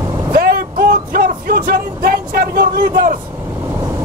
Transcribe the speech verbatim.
They put your future in danger, your leaders.